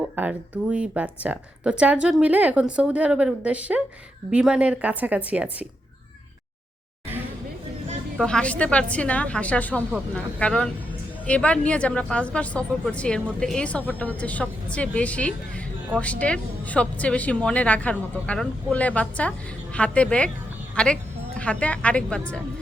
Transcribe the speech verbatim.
আর দুই বাচ্চা, তো চারজন মিলে এখন সৌদি আরবের উদ্দেশ্যে বিমানের কাছাকাছি আছি। তো হাসতে পারছি না, হাসা সম্ভব না, কারণ এবার নিয়ে যে আমরা পাঁচবার সফর করছি এর মধ্যে এই সফরটা হচ্ছে সবচেয়ে বেশি কষ্টের, সবচেয়ে বেশি মনে রাখার মতো, কারণ কোলে বাচ্চা, হাতে ব্যাগ, আরেক হাতে আরেক বাচ্চা।